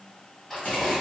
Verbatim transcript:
(no speech)